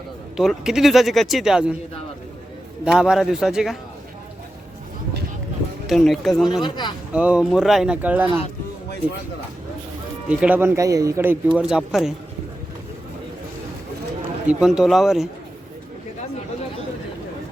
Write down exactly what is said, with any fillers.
तो किती दिवसाची कच्ची ते अजून दहा बारा दिवसाची का तर एकच नंबर हो मुर्रा आहे ना कळला ना इकडं पण काही आहे इकडे प्युअर जाफर आहे ती पण तोलावर आहे